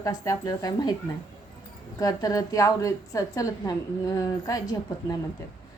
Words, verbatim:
असते आपल्याला काही माहीत नाही का, तर ती आवरे च चलत नाही काय झेपत नाही म्हणतात.